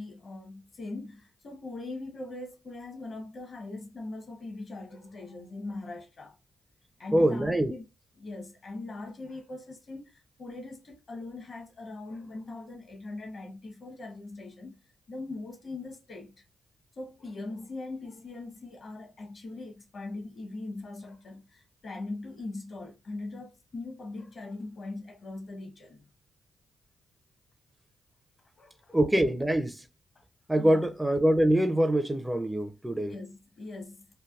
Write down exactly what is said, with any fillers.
um, seen. So Pune E V Progress, Pune has one of the highest numbers of E V charging stations in Maharashtra. And Oh, large, nice. E- yes, and large E V ecosystem, Pune district alone has around one thousand eight hundred ninety-four charging stations, the most in the state. So P M C and P C M C are actually expanding E V infrastructure, planning to install hundreds of new public charging points across the region. Okay, nice. I got Yeah, I got a new information from you today. yes, yes.